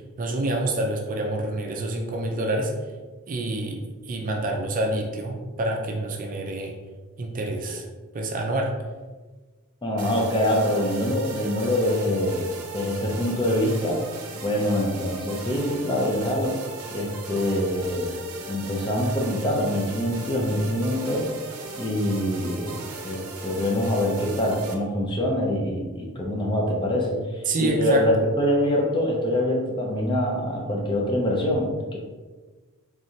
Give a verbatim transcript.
nos uníamos, tal vez podríamos reunir esos cinco mil dólares y, y mandarlos a litio para que nos genere interés pues anual. Ah, ok, ah, pero viéndolo, viéndolo desde, desde ese punto de vista, bueno, entonces sí, claro, claro, este, empezamos por mitad, mil quinientos, mil quinientos, y este, vemos a ver qué tal, cómo funciona y, y cómo nos va, ¿te parece? Sí, Y de verdad exacto. que estoy abierto, estoy abierto también a, a cualquier otra inversión, que